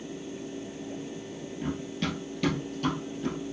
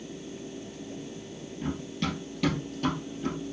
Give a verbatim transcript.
(no speech)